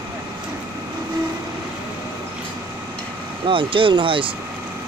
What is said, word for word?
nó chưng rồi